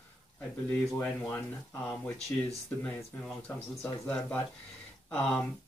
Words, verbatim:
I believe, or N one, um, which is the main. It's been a long time since I was there, but um,